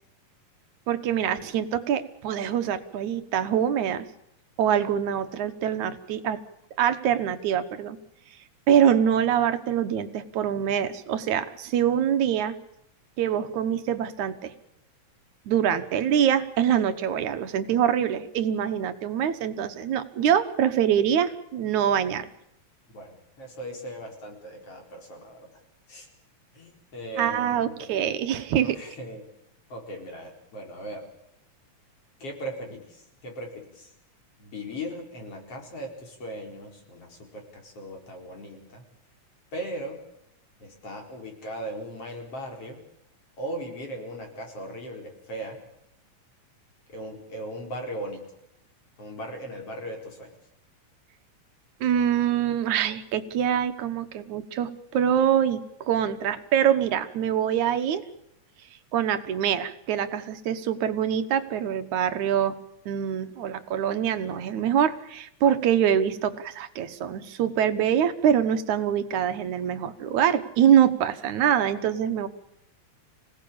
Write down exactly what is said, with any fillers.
Porque mira, siento que puedes usar toallitas húmedas o alguna otra alternati- a- alternativa, perdón, pero no lavarte los dientes por un mes. O sea, si un día que vos comiste bastante durante el día, en la noche voy a lo sentís horrible. Imagínate un mes, entonces no, yo preferiría no bañar. Bueno, eso dice bastante de cada persona, ¿verdad? Eh, Ah, ok. ok, ok, mira, bueno, a ver, ¿qué preferís? ¿Qué preferís? ¿Vivir en la casa de tus sueños, una super casota bonita, pero está ubicada en un mal barrio, o vivir en una casa horrible, fea, en un, en un barrio bonito, en, un barrio, en el barrio de tus sueños? Mm, ay, que aquí hay como que muchos pros y contras, pero mira, me voy a ir con la primera, que la casa esté súper bonita, pero el barrio mm, o la colonia no es el mejor, porque yo he visto casas que son súper bellas, pero no están ubicadas en el mejor lugar y no pasa nada, entonces me